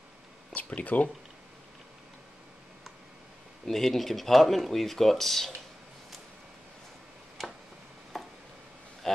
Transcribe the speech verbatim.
It's pretty cool. In the hidden compartment we've got